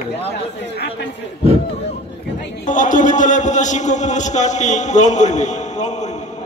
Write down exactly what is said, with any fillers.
পত্র বিদ্যালয়ের প্রধান শিক্ষক পুরস্কারটি গ্রহণ করবে।